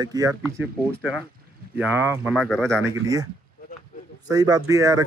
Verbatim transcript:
कि यार पीछे पोस्ट है ना, यहाँ मना कर रहा जाने के लिए। सही बात भी है यार,